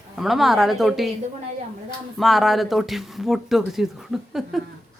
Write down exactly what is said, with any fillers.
നമ്മളെ മാറാലത്തോട്ടി മാറാലത്തോട്ടി പൊട്ടുമൊക്കെ ചെയ്തോളൂ.